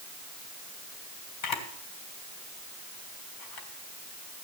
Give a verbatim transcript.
(no speech)